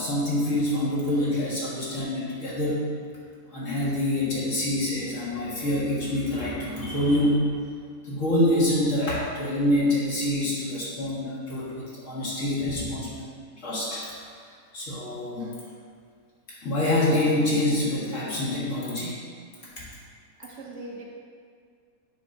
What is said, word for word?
Something feels vulnerable, let's understand it together. Unhealthy jealousy says that my fear gives me the right to control you. The goal isn't uh, to eliminate jealousy, is to respond to it with honesty, responsibility, trust. So, why has dating changed with apps and technology? Actually,